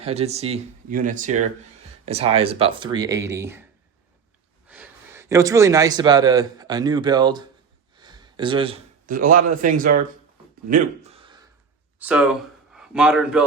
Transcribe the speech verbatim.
I did see units here as high as about three eighty. You know, what's really nice about a, a new build is there's, there's a lot of the things are new. So modern build